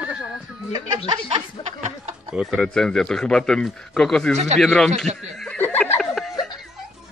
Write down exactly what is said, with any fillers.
Nie może ci nie smakuje. Oto recenzja, to chyba ten kokos jest z Biedronki.